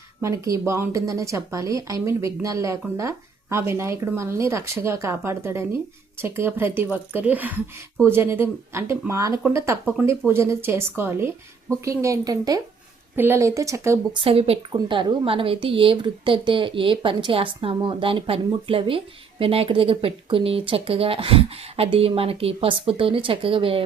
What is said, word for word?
మనకి బాగుంటుందనే చెప్పాలి. ఐ మీన్ విఘ్నాలు లేకుండా ఆ వినాయకుడు మనల్ని రక్షగా కాపాడుతాడని చక్కగా ప్రతి ఒక్కరు పూజ అనేది అంటే మానకుండా తప్పకుండా పూజ అనేది చేసుకోవాలి. ముఖ్యంగా ఏంటంటే పిల్లలైతే చక్కగా బుక్స్ అవి పెట్టుకుంటారు. మనమైతే ఏ వృత్తి అయితే ఏ పని చేస్తున్నామో దాని పనిముట్లు అవి వినాయకుడి దగ్గర పెట్టుకుని చక్కగా అది మనకి పసుపుతోని చక్కగా